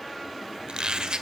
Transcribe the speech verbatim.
(no speech)